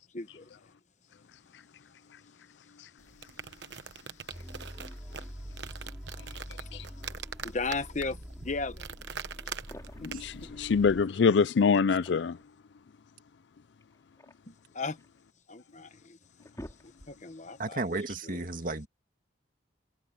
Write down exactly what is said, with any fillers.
Jesus. John still yelling. She better feel the snoring at you. Uh, I'm crying. I'm fucking wild. I can't wait to see his like